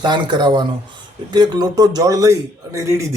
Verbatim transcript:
સ્નાન કરાવવાનો. એટલે એક લોટો જળ લઈ અને રેડી દે.